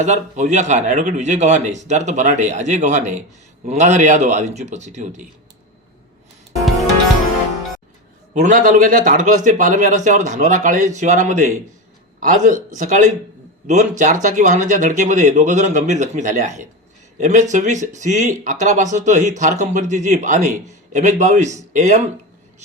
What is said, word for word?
खासदार फौजिया खान, ॲडव्होकेट विजय गव्हाणे, सिद्धार्थ बराडे, अजय गव्हाणे, गंगाधर यादव आदींची उपस्थिती होती. पूर्णा तालुक्यातल्या ताडकळस ते पालम या रस्त्यावर धानोरा काळे शिवारामध्ये आज सकाळी दोन चारचाकी वाहनांच्या धडकेमध्ये दोघं जण गंभीर जखमी झाले आहेत. एम एच सव्वीस सी अकरा बासष्ट ही थार कंपनीची जीप आणि एम एच बावीस ए एम